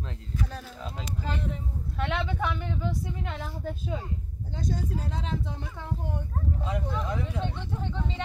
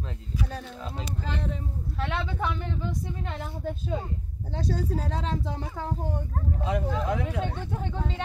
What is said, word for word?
هلا بكامل بس من على هذا الشوي. لا شو اسمه لا رمضان مكان هو.